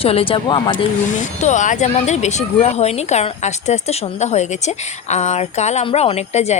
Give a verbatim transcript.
চলে যাব আমাদের রুমে। তো আজ আমাদের বেশি ঘোরা হয়নি, কারণ আস্তে আস্তে সন্ধ্যা হয়ে গেছে। আর কাল আমরা অনেকটা জায়গা